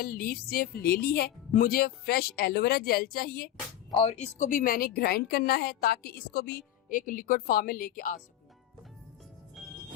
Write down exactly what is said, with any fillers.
Leaf safe ले ली है। मुझे फ्रेश एलोवेरा जेल चाहिए और इसको भी मैंने ग्राइंड करना है ताकि इसको भी एक लिक्विड फॉर्म में लेके आ सकूं।